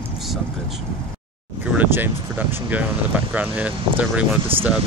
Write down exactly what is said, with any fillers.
Son of a bitch. Gorilla James production going on in the background here. Don't really want to disturb